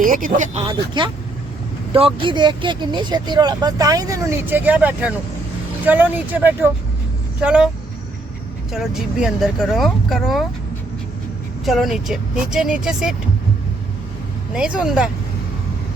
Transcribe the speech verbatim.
ਇਹ ਕਿੱਥੇ ਆ ਦੇਖਿਆ ਡੌਗੀ ਦੇਖ ਕੇ ਕਿੰਨੀ ਛੇਤੀ ਰੋਲਾ ਬਸ ਤਾਂ ਹੀ ਤੈਨੂੰ ਨੀਚੇ ਗਿਆ ਬੈਠਣ ਨੂੰ ਚਲੋ ਨੀਚੇ ਬੈਠੋ ਚਲੋ चलो जीप भी अंदर करो करो चलो नीचे नीचे नीचे सिट नहीं सुनता